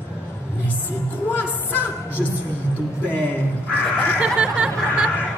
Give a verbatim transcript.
Mais c'est quoi ça? Je suis ton père.